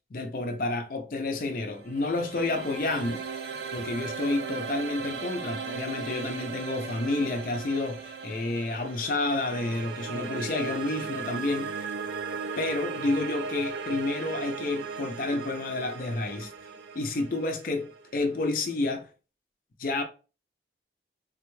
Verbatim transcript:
del pobre para obtener ese dinero. No lo estoy apoyando porque yo estoy totalmente en contra. Obviamente yo también tengo familia que ha sido eh, abusada de lo que son los policías, yo mismo también. Pero digo yo que primero hay que cortar el problema de, la, de raíz. Y si tú ves que el policía ya